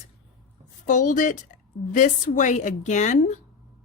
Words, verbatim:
fold it this way again,